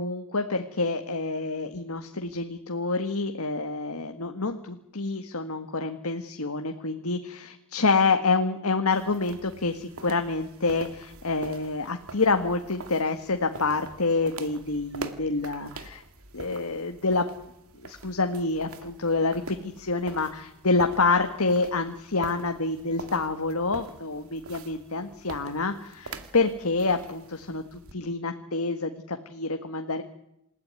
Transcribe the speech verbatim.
Comunque perché, ehm, i nostri genitori, ehm, no non tutti sono ancora in pensione, quindi c'è è un è un argomento che sicuramente, ehm, attira molto interesse da parte dei dei del ehm, della scusami appunto la ripetizione, ma della parte anziana dei del tavolo o mediamente anziana, perché appunto sono tutti lì in attesa di capire come andare